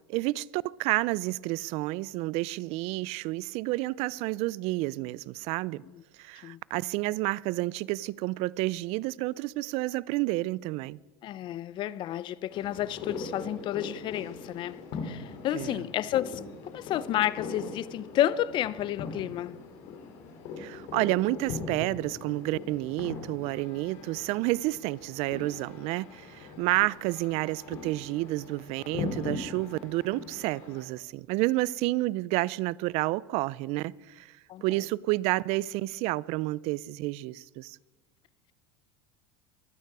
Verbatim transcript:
Evite tocar nas inscrições, não deixe lixo e siga orientações dos guias mesmo, sabe? Hum, sim. Assim as marcas antigas ficam protegidas para outras pessoas aprenderem também. É verdade, pequenas atitudes fazem toda a diferença, né? Mas assim, É. essas como essas marcas existem tanto tempo ali no clima? Olha, muitas pedras, como granito ou arenito, são resistentes à erosão, né? Marcas em áreas protegidas do vento e da chuva duram séculos assim. Mas mesmo assim, o desgaste natural ocorre, né? Por isso, o Acontece. cuidado é essencial para manter esses registros.